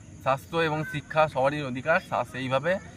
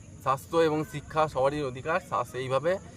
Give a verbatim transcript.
স্বাস্থ্য এবং শিক্ষা সবারই অধিকার, এইভাবে